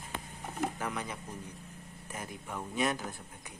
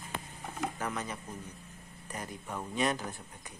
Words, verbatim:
namanya kunyit, dari baunya dan sebagainya.